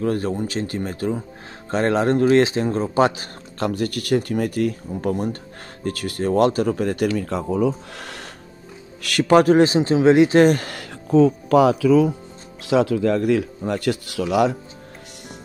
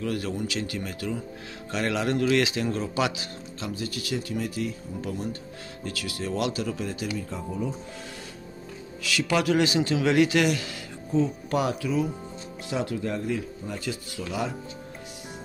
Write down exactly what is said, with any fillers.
de un centimetru, care la rândul lui este îngropat cam zece centimetri în pământ, deci este o altă rupere termică acolo. Și paturile sunt învelite cu patru straturi de agril în acest solar.